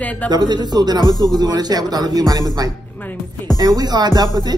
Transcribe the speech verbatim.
The Position Suit, and I'm Suit because we want to share with all of you. My name is Mike. My name is Kate. And we are The Position.